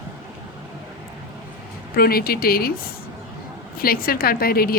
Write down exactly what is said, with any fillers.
pronated terrace, flexor कार्पाई radius